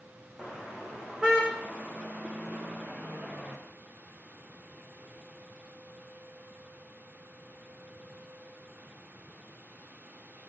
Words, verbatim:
(no speech)